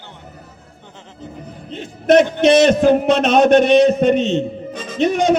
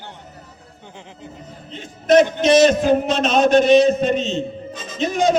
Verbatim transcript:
ಇಷ್ಟಕ್ಕೆ ಸುಮ್ಮನಾದರೆ ಸರಿ, ಇಲ್ಲ